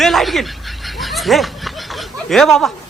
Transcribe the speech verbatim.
Light गेली. हे हे बाबा